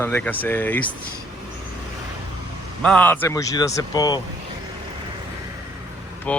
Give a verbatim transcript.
Neka se ísť. Malce musí zase po